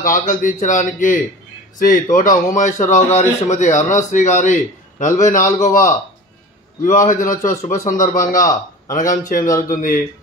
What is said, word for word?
దాఖలు తీర్చడానికి శ్రీ తోట ఉమామహేశ్వరరావు గారి శ్రీమతి అరుణశ్రీ గారి నలభై నాలుగవ వివాహ దినోత్సవ శుభ సందర్భంగా అనగాం చేయడం జరుగుతుంది।